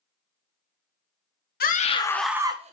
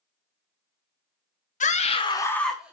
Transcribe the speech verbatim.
(no speech)